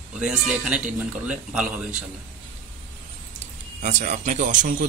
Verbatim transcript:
Obviously এখানে treatment করলে ভালো হবে ইনশাআল্লাহ। আচ্ছা, আপনাকে অসংখ্য